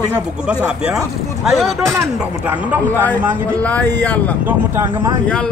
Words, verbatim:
nga bëgg ba sa bi ah ay do nan ndox mu tàng ndox mu tàng maa ngi di wallahi yàlla ndox mu tàng maa ngi